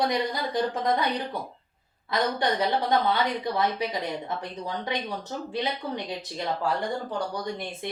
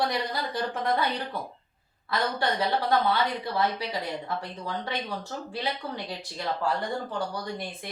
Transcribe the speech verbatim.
பந்தம் இருக்குன்னா அது கருப்பந்தா தான் இருக்கும். அதை விட்டு அது வெள்ளப்பந்தா மாறி இருக்க வாய்ப்பே கிடையாது. அப்ப இது ஒன்றை ஒன்றும் விளக்கும் நிகழ்ச்சிகள். அப்ப அல்லதுன்னு போடும்போது நீ